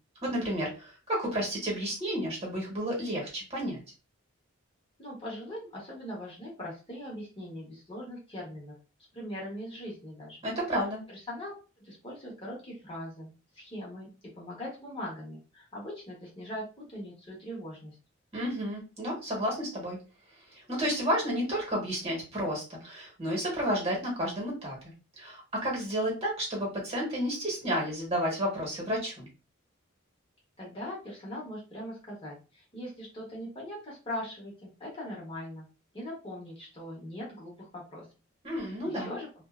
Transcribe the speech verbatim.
Вот, например, как упростить объяснения, чтобы их было легче понять? Но пожилым особенно важны простые объяснения без сложных терминов, с примерами из жизни даже. Это правда. Персонал будет использовать короткие фразы, схемы и помогать с бумагами. Обычно это снижает путаницу и тревожность. Мгм. Да, согласна с тобой. Ну, то есть важно не только объяснять просто, но и сопровождать на каждом этапе. А как сделать так, чтобы пациенты не стеснялись задавать вопросы врачу? Тогда персонал может прямо сказать, если что-то непонятно, спрашивайте, это нормально. И напомнить, что нет глупых вопросов. М, ну да. Еще же